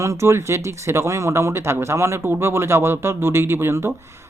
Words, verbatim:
যেমন চলছে ঠিক সেরকমই মোটামুটি থাকবে, সামান্য একটু উঠবে বলেছে আবহাওয়া দপ্তর দু ডিগ্রি পর্যন্ত,